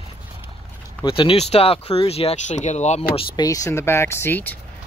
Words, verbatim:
With the new style Cruze, you actually get a lot more space in the back seat.